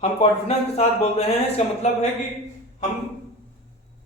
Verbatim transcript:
हम कॉन्फिडेंस के साथ बोल रहे हैं, इसका मतलब है कि हम